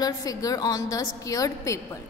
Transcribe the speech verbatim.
figure on the squared paper.